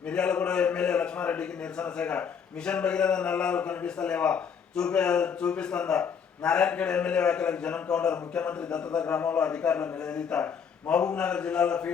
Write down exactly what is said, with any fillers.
Miryalaguda MLA లక్ష్మారెడ్డికి నిరసన శాఖ machine Bhagiratha నల్లాలు కనిపిస్తలేవా చూపే చూపిస్తుందా? నారాయణఖేడ్ ఎమ్మెల్యే వ్యాఖ్యలకు జనం కౌంటర్. ముఖ్యమంత్రి దత్తత గ్రామంలో అధికారుల నివేదిత. మహబూబ్ నగర్ జిల్లాలో